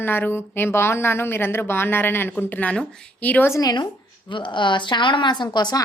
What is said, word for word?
ఉన్నారు. నేను బాగున్నాను, మీరందరూ బాగున్నారని అనుకుంటున్నాను. ఈరోజు నేను శ్రావణ మాసం కోసం